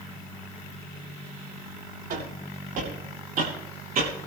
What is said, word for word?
(no speech)